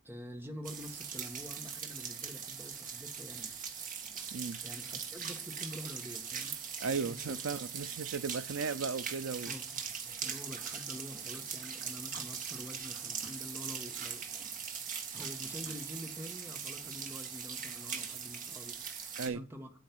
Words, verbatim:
آه، الجيم برضه نفس الكلام، هو اهم حاجه انا بالنسبه لي بحب اوصل في الجيم يعني امم يعني حسيت بس تكون روح رياضيه، فاهم؟ ايوه فاهمك، مش مش هتبقى خناق بقى وكده و... اللي هو بتحدى اللي هو خلاص يعني انا مثلا اكتر وزن خمسين ده اللي هو لو لو لو بتنزل الجيم تاني خلاص هجيب الوزن ده مثلا لو انا وحد من صحابي. ايوه طبعا